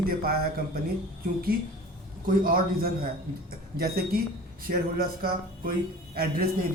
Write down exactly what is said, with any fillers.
दे पाया है कंपनी, क्योंकि कोई और रीज़न है, जैसे कि शेयर होल्डर्स का कोई एड्रेस नहीं